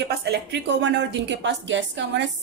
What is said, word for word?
के पास electric oven और जिनके पास गैस का ओवन है